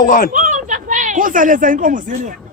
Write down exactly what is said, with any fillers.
Kuzaleza inkomo zini.